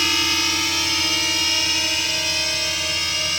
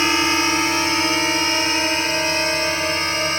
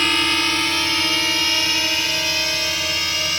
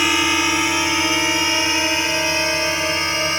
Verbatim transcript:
(no speech)